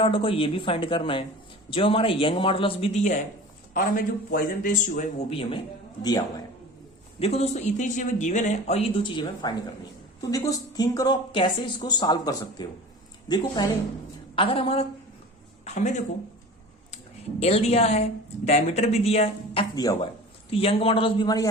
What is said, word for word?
Order को ये भी फाइंड करना है, जो हमारा यंग मॉडुलस भी दिया है और हमें जो पॉइजन रेशियो है वो भी हमें दिया हुआ है। देखो दोस्तों इतनी चीजें गिवन है और ये दो चीजें हमें फाइंड करनी है। तो देखो थिंक करो आप कैसे इसको सॉल्व कर सकते हो। देखो पहले अगर हमारा हमें देखो एल दिया है, डायमीटर भी दिया है, एफ दिया हुआ है, तो यंग मॉडुलस भी हमारी